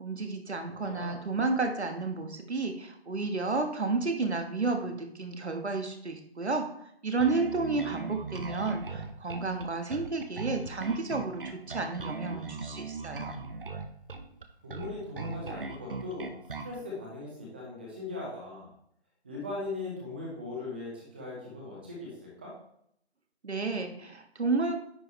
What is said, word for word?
움직이지 않거나 도망가지 않는 모습이 오히려 경직이나 위협을 느낀 결과일 수도 있고요. 이런 행동이 반복되면 건강과 생태계에 장기적으로 좋지 않은 영향을 줄 수 있어요. 네, 동물